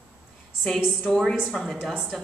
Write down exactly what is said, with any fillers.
Save stories from the dust of